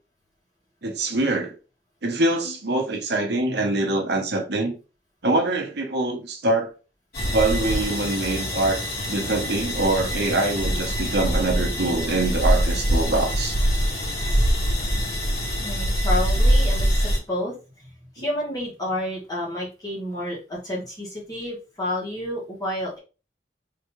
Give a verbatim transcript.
It's weird. It feels both exciting and little unsettling. I wonder if people start valuing human-made art differently, or A I will just become another tool in the artist's toolbox. Mm, Probably a mix of both. Human made art uh, might gain more authenticity, value, while